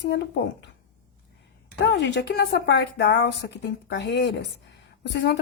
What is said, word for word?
do ponto. Então, gente, aqui nessa parte da alça que tem carreiras, vocês vão